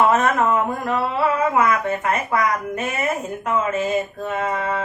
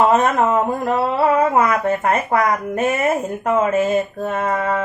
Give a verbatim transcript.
นอเมืองนอว่าไปสายกวานเนเห็นต่อเด็ก